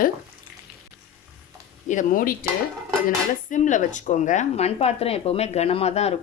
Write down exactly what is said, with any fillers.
இதை மூடிட்டு கொஞ்சம் நல்லா சிம்மில் வச்சுக்கோங்க. மண் பாத்திரம் எப்போவுமே கனமாக தான் இருக்கும்.